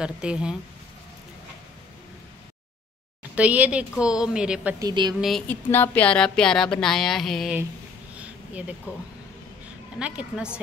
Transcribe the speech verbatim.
करते हैं। तो ये देखो मेरे पति देव ने इतना प्यारा प्यारा बनाया है, ये देखो है ना कितना सही